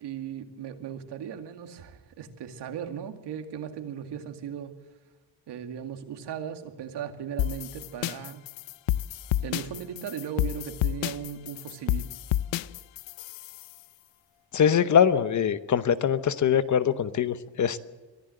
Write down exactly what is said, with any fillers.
Y me, me gustaría al menos este, saber, ¿no? ¿Qué, qué más tecnologías han sido, eh, digamos, usadas o pensadas primeramente para el uso militar y luego vieron que tenía un uso civil? Sí, sí, claro, eh, completamente estoy de acuerdo contigo. Es,